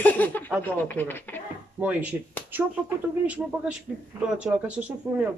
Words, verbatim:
A doua tură. Mă, ieșit. Ce-o făcut? O vine și mă băga și pe acela ca să suflu în el.